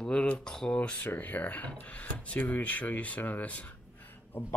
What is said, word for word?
A little closer here. See if we can show you some of this.